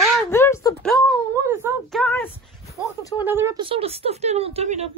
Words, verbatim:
Ah, there's the bell. What is up, guys? Welcome to another episode of Stuffed Animal W W E.